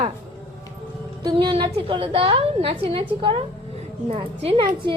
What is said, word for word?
তুমিও নাচি করে দাও, নাচি নাচি করো, নাচে নাচে